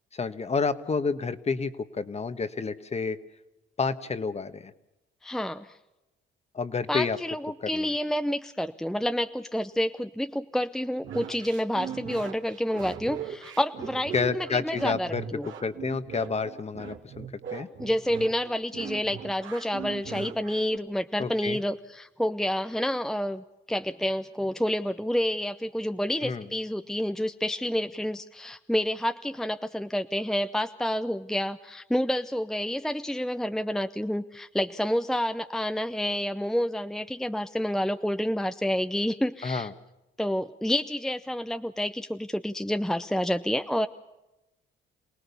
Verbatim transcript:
समझ गया। और आपको अगर घर पे ही कुक करना हो, जैसे लेट्स से पाँच छह लोग आ रहे हैं हाँ। और घर पे ही पाँच छह आपको लोगों कुक के करना है। लिए मैं मिक्स करती हूँ। मतलब मैं कुछ घर से खुद भी कुक करती हूँ, कुछ चीज़ें मैं बाहर से भी ऑर्डर करके मँगवाती हूँ और क्या वैराइटीज़ क्या मतलब मैं चीज़ आप ज़्यादा घर पे रखती हूँ। कुक करते हैं और क्या बाहर से मंगाना पसंद करते हैं? जैसे डिनर वाली चीज़ें लाइक राजमा चावल, शाही पनीर, मटर ओके। पनीर हो गया, है ना? अ, क्या कहते हैं उसको, छोले भटूरे या फिर कोई जो बड़ी हुँ, रेसिपीज़ होती हैं, जो स्पेशली मेरे फ्रेंड्स मेरे हाथ की खाना पसंद करते हैं, पास्ता हो गया, नूडल्स हो गए, ये सारी चीज़ें मैं घर में बनाती हूँ। लाइक समोसा आना आना है या मोमोज़ आने हैं, ठीक है, बाहर से मँगा लो, कोल्ड ड्रिंक बाहर से आएगी। हाँ, तो ये चीज़ें ऐसा मतलब होता है कि छोटी-छोटी चीज़ें बाहर से आ जाती हैं और